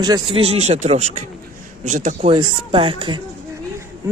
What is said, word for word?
Вже свіжіше трошки, вже такої спеки.